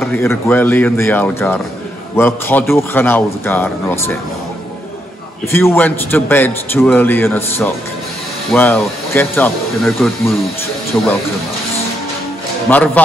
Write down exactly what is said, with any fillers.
i'r gwely yn ddialgar, wel codwch yn awddgar nos hyn. If you went to bed too early in a sulk, well, get up in a good mood to welcome us. Mae'r